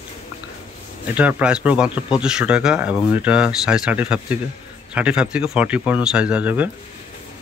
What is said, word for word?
এটার প্রাইস পড়বে মাত্র পঁচিশশো টাকা এবং এটা সাইজ থার্টি ফাইভ থেকে থার্টি ফাইভ থেকে ফর্টি পর্যন্ত সাইজ দেওয়া যাবে।